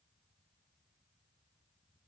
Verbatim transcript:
(no speech)